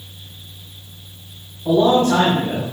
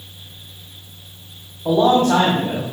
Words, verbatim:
A long time ago,